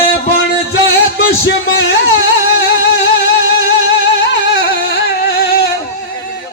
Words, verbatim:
बन जाए दुश्मन